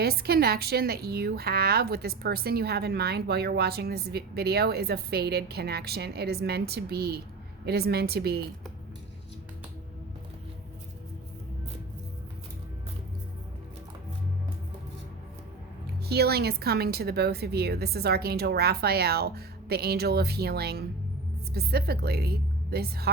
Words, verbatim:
This connection that you have with this person you have in mind while you're watching this video is a fated connection. It is meant to be. It is meant to be. Healing is coming to the both of you. This is Archangel Raphael, the angel of healing. Specifically, this heart